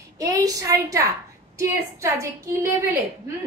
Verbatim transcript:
এই শাড়িটা টেস্টটা যে কি লেভেলের, হুম